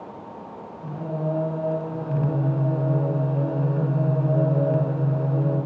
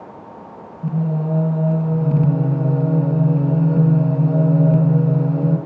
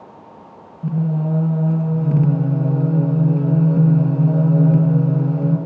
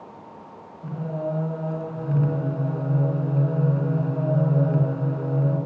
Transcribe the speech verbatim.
(no speech)